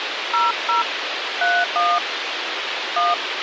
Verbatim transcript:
(no speech)